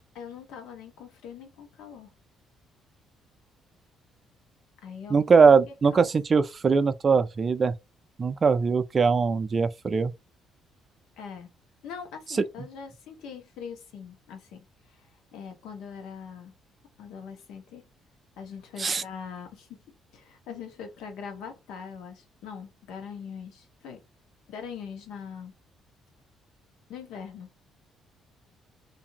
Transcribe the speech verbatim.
Eu não tava nem com frio nem com calor. Aí eu Nunca, coloquei nunca calça. sentiu frio na tua vida? Nunca viu o que é um dia frio? É. Não, assim, Se- eu já senti frio sim. Assim, é, quando eu era adolescente, a gente foi pra. A gente foi pra Gravatar, eu acho. Não, Garanhuns. Foi. Garanhuns na... no inverno.